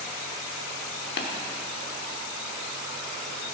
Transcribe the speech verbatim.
(no speech)